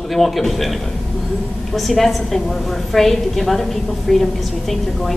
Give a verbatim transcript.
But they won't give it to anybody. Mm-hmm. Well, see, that's the thing. We're, we're afraid to give other people freedom because we think they're going